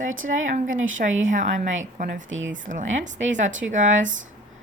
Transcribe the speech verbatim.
So today I'm going to show you how I make one of these little ants. These are two guys